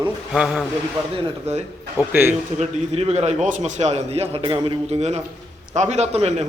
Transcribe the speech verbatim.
ਹਾਂ ਹਾਂ ਅਸੀਂ ਪੜ੍ਹਦੇ ਆ ਨੈਟ ਦਾ ਇਹ ਓਕੇ ਉੱਥੇ ਫਿਰ ਡੀ ਥ੍ਰੀ ਵਗੈਰਾ ਦੀ ਬਹੁਤ ਸਮੱਸਿਆ ਆ ਜਾਂਦੀ ਆ ਹੱਡੀਆਂ ਮਜ਼ਬੂਤ ਹੁੰਦੀਆਂ ਨਾ ਕਾਫੀ ਰੱਤ ਮਿਲਨੇ